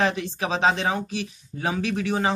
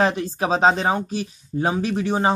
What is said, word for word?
है तो इसका बता दे रहा हूँ कि लंबी वीडियो ना